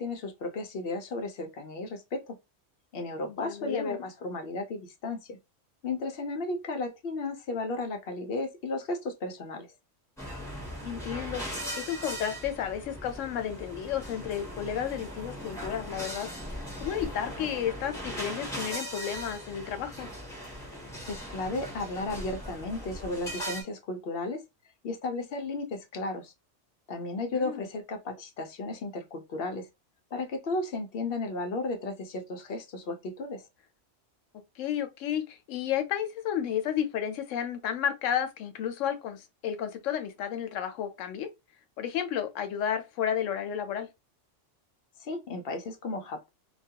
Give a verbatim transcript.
tiene sus propias ideas sobre cercanía y respeto. En Europa Dios suele mío. haber más formalidad y distancia, mientras en América Latina se valora la calidez y los gestos personales. Entiendo. Esos contrastes a veces causan malentendidos entre colegas de distintas culturas, la verdad. ¿Cómo evitar que estas diferencias generen problemas en el trabajo? Es clave hablar abiertamente sobre las diferencias culturales y establecer límites claros. También ayuda a ofrecer capacitaciones interculturales para que todos entiendan el valor detrás de ciertos gestos o actitudes. Ok, ok. ¿Y hay países donde esas diferencias sean tan marcadas que incluso el, con- el concepto de amistad en el trabajo cambie? Por ejemplo, ayudar fuera del horario laboral. Sí, en países como Japón